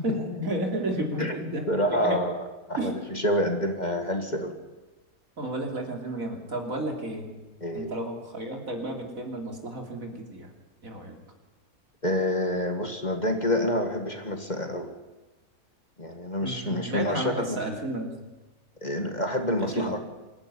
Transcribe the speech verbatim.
بصراحة أحمد الفيشاوي قدمها هلسة أوي. هو بقول لك لا، كان فيلم جامد. طب بقول لك ايه، انت إيه. لو خيرتك بقى بين فيلم المصلحة وفيلم الجزيرة، ايه رأيك؟ آه، بص مبدئيا كده أنا ما بحبش أحمد السقا أوي. يعني أنا مش مش من بعيدا عن عشاق احمد السقا، الم... الفيلم نفسه. أحب المصلحة الفيلم. أكتر.